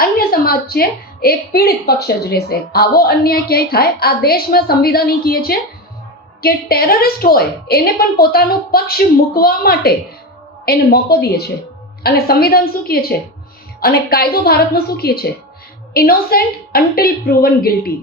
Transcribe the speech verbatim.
अन्य समाज છે એ પીડિત પક્ષ જ રહેશે. આવો અન્યાય ક્યાંય થાય? આ દેશમાં સંવિધાન ઈ કહે છે કે ટેરરિસ્ટ હોય એને પણ પોતાનો પક્ષ મૂકવા માટે એને મોકો દે છે. અને સંવિધાન શું કહે છે અને કાયદો ભારતનો શું કહે છે? Innocent until proven guilty.